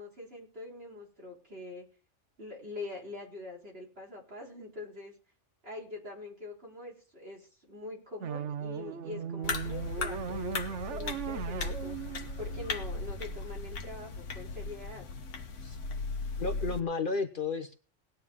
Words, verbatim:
Se sentó y me mostró que le, le ayudé a hacer el paso a paso, entonces ahí yo también quedo como es, es muy común y, y es como porque no, no se toman el trabajo con seriedad. Lo, lo malo de todo es